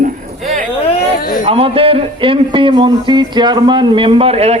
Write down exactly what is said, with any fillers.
আমাদের এমপি, মন্ত্রী, chairman, member এরা